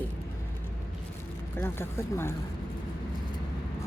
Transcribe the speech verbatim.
กำลังจะขึ้นมา